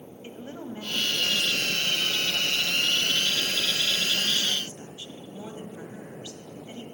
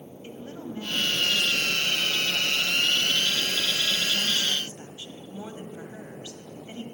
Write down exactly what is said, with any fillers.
If little men more than for her,